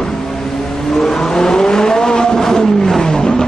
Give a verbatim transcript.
(no speech)